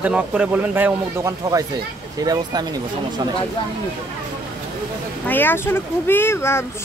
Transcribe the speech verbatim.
Knock করে বলবেন ভাই অমুক দোকান ঠকাইছে, সেই ব্যবস্থা আমি নিব, সমস্যা নেই। ভাইয়া আসলে খুবই